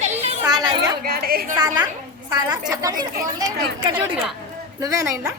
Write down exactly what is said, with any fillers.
చాలా సాలా సాలా ఇక్కడ చూడు నువ్వేనైందా